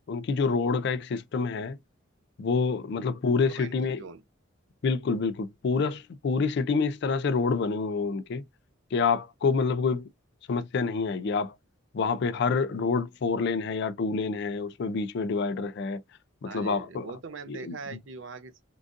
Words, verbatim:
उनकी जो रोड का एक सिस्टम है वो मतलब पूरे सिटी ट्वेंटी में। जोन। बिल्कुल बिल्कुल पूरा पूरी सिटी में इस तरह से रोड बने हुए हैं उनके कि आपको मतलब कोई समस्या नहीं आएगी। आप वहां पे हर रोड फोर लेन है या टू लेन है, उसमें बीच में डिवाइडर है। मतलब अरे आप वो तो मैं देखा है कि वहाँ की